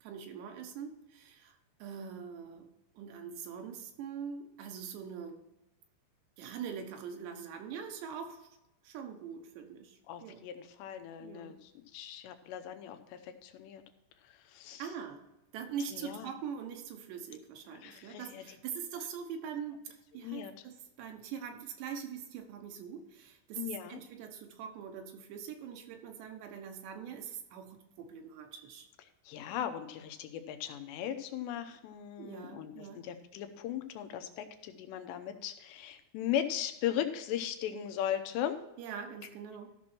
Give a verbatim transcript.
kann ich immer essen. Äh, und ansonsten, also so eine, ja, eine leckere Lasagne ist ja auch schon gut, finde ich. Auf Ja, jeden Fall. Eine, ja. eine, ich habe Lasagne auch perfektioniert. Ah, das nicht zu Ja, trocken und nicht zu flüssig wahrscheinlich. Ne? Das, äh, das ist doch so wie beim, wie heißt perfektioniert. das, beim Tiramisu, das gleiche wie das Tiramisu. Das ist Ja. entweder zu trocken oder zu flüssig. Und ich würde mal sagen, bei der Lasagne ist es auch problematisch. Ja, und die richtige Bechamel zu machen. Ja, Und das ja. sind ja viele Punkte und Aspekte, die man damit mit berücksichtigen sollte. Ja, ganz genau.